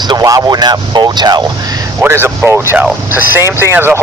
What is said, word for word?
the Wawinut Botel. What is a Botel? It's the same thing as a